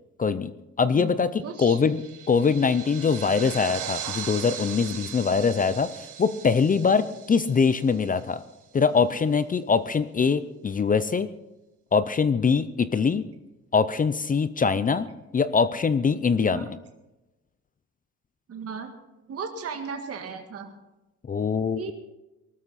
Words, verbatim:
कोई नहीं। अब ये बता कि पूछ। कोविड कोविड नाइन्टीन जो वायरस आया था, जो दो हज़ार उन्नीस बीस में वायरस आया था, वो पहली बार किस देश में मिला था? तेरा ऑप्शन है कि option A USA, option B Italy, option C China, या ऑप्शन डी इंडिया में। हाँ, वो चाइना से आया था। ओ, ठीक।